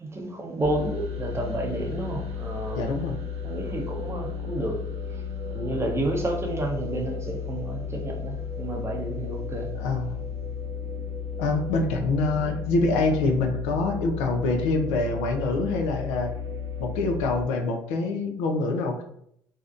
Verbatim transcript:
chấm không bốn là tầm bảy điểm đúng không? Ờ, dạ đúng rồi. Đấy thì cũng cũng được. Như là dưới sáu chấm năm thì bên anh sẽ không chấp nhận đó, nhưng mà bảy điểm thì ok. À. À, bên cạnh uh, giê pê a thì mình có yêu cầu về thêm về ngoại ngữ hay là uh, một cái yêu cầu về một cái ngôn ngữ nào